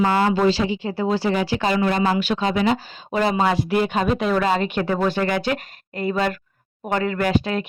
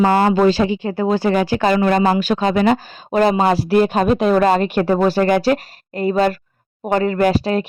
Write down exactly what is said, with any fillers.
মা বৈশাখী খেতে বসে গেছে, কারণ ওরা মাংস খাবে না, ওরা মাছ দিয়ে খাবে, তাই ওরা আগে খেতে বসে গেছে। এইবার পরের ব্যাচটাকে